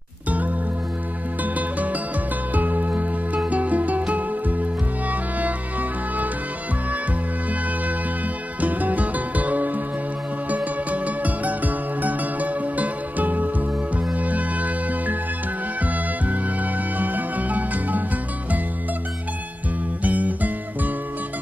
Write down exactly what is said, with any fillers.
(no speech)